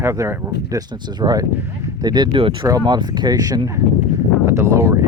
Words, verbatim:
have their distances right. They did do a trail modification at the lower